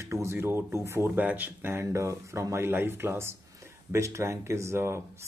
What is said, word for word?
two thousand twenty-four batch, and uh, from my live class best rank is uh,